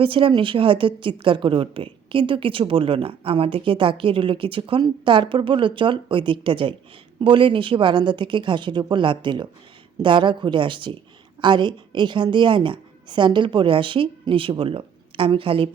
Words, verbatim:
ভেবেছিলাম নিশি হয়তো চিৎকার করে উঠবে, কিন্তু কিছু বলল না। আমার দিকে তাকিয়ে রইল কিছুক্ষণ, তারপর বলল, চল ওই দিকটা যাই। বলে নিশি বারান্দা থেকে ঘাসের উপর লাফ দিল। দাঁড়া, ঘুরে আসছি। আরে এখান দিয়ে আয় না, স্যান্ডেল পরে আসি, নিশি বলল। আমি খালি